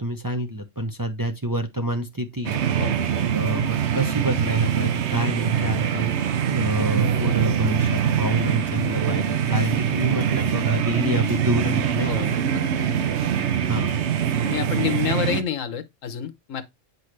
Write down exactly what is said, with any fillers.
तुम्ही सांगितलंत. पण सध्याची वर्तमान स्थिती अ, कशी बदलायला पाहिजे? काय नेमक्या आपण अ, पुढं भविष्यात पाऊल उचललं पाहिजे? कारण की तुम्ही म्हटलात बघा, दिल्ली अभी दूर नहीं है. हो. हां. आणि आपण निम्म्यावरही नाही आलोय अजून. मग